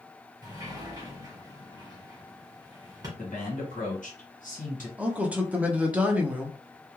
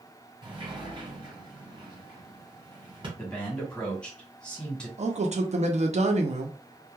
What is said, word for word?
The band approached, seemed to... Uncle took them into the dining room.